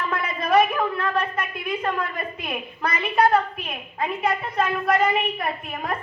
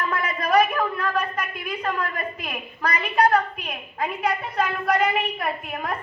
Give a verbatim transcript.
आम्हाला जवळ घेऊन न बसता टीव्ही समोर बसतीये, मालिका बघतीये आणि त्यातच अनुकरणही करतीये. मस्त